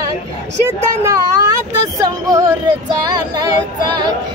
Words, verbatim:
सिद्धनाथ समोर चालायचा